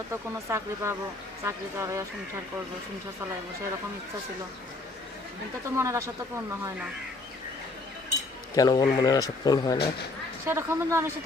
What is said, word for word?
তো কোনো চাকরি পাবো, চাকরি করে সংসার করবো, সংসার চালাইবো, সেরকম ইচ্ছা ছিল। কিন্তু তো মনের আশা তো পূর্ণ হয় না। কেন মনের আশা পূর্ণ হয় না? সেরকম